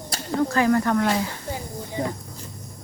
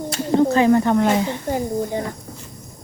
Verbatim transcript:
ลูกใครมาทำอะไรให้เพื่อนๆดูด้วยนะ